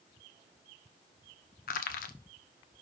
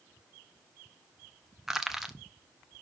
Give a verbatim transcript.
(no speech)